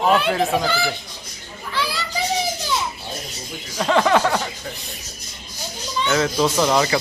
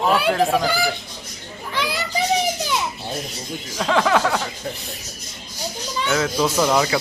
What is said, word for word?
Aferin sana kızım. Evet dostlar, arkada.